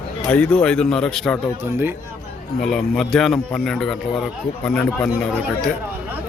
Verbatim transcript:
ఐదు ఐదున్నరకు స్టార్ట్ అవుతుంది, మళ్ళీ మధ్యాహ్నం పన్నెండు గంటల వరకు, పన్నెండు పన్నెండున్నరకు అయితే